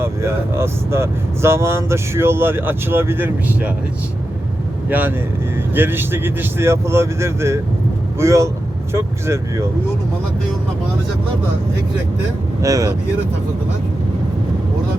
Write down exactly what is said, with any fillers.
Abi yani aslında zamanında şu yollar açılabilirmiş ya hiç. Yani gelişli gidişli yapılabilirdi. Bu yol çok güzel bir yol. Bu yolu Malatya yoluna bağlayacaklar da Ekrek'te evet. Bir yere takıldılar. Orada